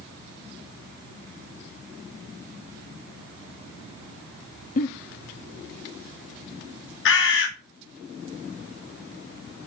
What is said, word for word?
(no speech)